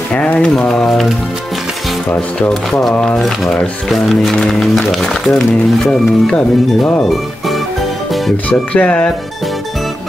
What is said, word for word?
Animal. First of all, what's coming? What's coming? Coming, coming. Wow! It's a crab.